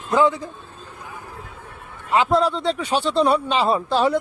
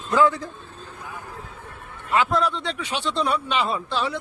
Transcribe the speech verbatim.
ঘোরাও দিকে। আপনারা যদি একটু সচেতন হন না হন তাহলে